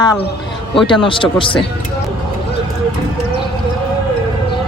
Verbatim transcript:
ওইটা নষ্ট করছে।